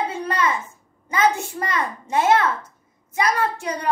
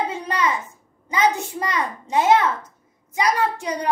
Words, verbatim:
bilmez. Ne düşman, ne yat. Cənab general.